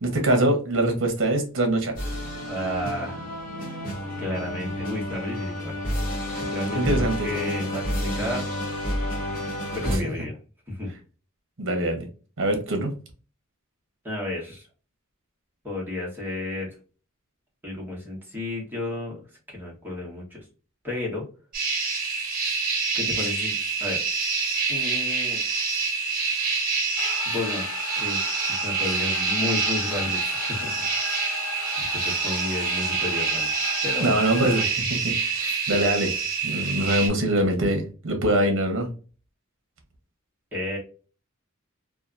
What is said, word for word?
En este caso, la respuesta es trasnochar. Ah, claramente. Uy, está muy difícil. Realmente interesante. La técnica. Pero muy bien, muy bien. Dale, dale. A ver, turno. A ver. Podría ser algo muy sencillo. Es que no me acuerdo de muchos. Pero. ¿Qué te parece? A ver. Eh, bueno, sí, es una teoría muy, muy grande. Esto es como muy superior, ¿no? No, no, pues. Dale, dale. No sabemos si realmente lo puede adivinar, ¿no? Eh,